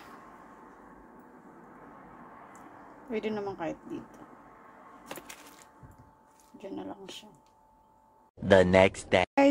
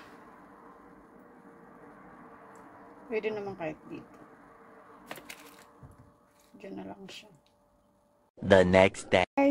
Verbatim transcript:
Pwede naman kahit dito. Diyan na lang siya. The next day.